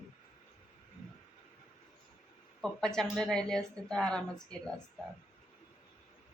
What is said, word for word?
पप्पा चांगले राहिले असते तर आरामच केला असता.